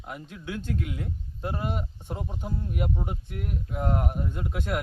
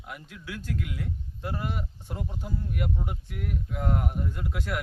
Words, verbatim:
आणि जी ड्रिंचिंग केली तर सर्वप्रथम या प्रोडक्टचे रिझल्ट कसे आले